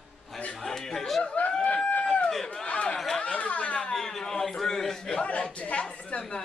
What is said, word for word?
I had my picture. I did. I had everything I needed. What a testimony.